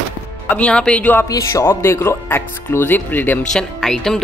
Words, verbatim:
अब यहाँ पे जो आप ये शॉप देख रहे हो एक्सक्लूसिव रिडेम्पशन आइटम